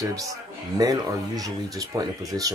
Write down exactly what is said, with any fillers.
Men are usually just put in a position